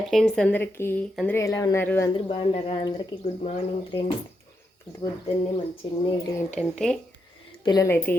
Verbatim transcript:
Friends అందరికీ అందరూ ఎలా ఉన్నారు? అందరూ బాగున్నారా? అందరికీ గుడ్ మార్నింగ్ ఫ్రెండ్స్. పొద్దు పొద్దున్నే మన చిన్న వీడియో ఏంటంటే పిల్లలు అయితే